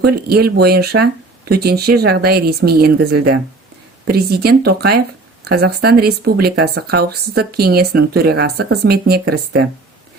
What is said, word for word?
бүкіл ел бойынша төтенше жағдай ресми енгізілді. Президент Тоқаев Қазақстан Республикасы Қауіпсіздік кеңесінің төрағасы қызметіне кірісті.